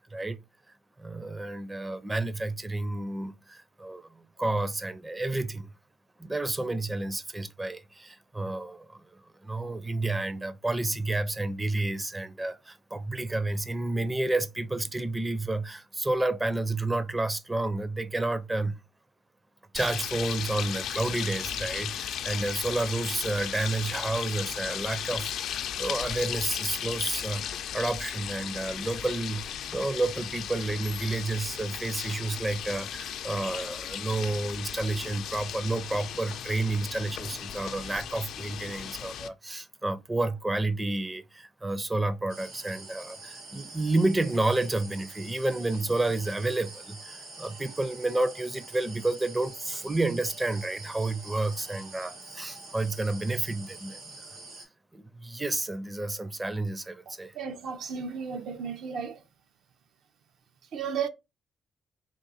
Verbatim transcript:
right? Uh, and uh, manufacturing uh, costs and everything. There are so many challenges faced by uh, you know India, and uh, policy gaps and delays and uh, public awareness. In many areas, people still believe uh, solar panels do not last long. They cannot. Um, charge phones on uh, cloudy days, right? And uh, solar roofs uh, damage houses. Uh, lack of you know, awareness slows uh, adoption, and uh, local you know, local people in villages uh, face issues like uh, uh, no installation proper, no proper trained installations, or a lack of maintenance, or uh, uh, poor quality uh, solar products, and uh, limited knowledge of benefit. Even when solar is available, uh, people may not use it well because they don't fully understand, right, how it works, and uh, how it's going to benefit them. And, uh, yes, uh, these are some challenges, I would say. Yes, absolutely. You're definitely right. You know, there's